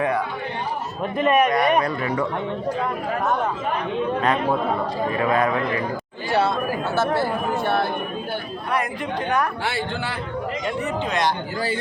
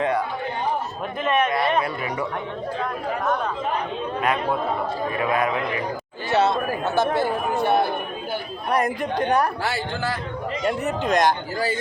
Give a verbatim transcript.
రెండు మేకపోతులు ఇరవై ఆరు వేలు రెండు ఎంత చెప్తున్నా ఎంత చెప్తివా ఇరవై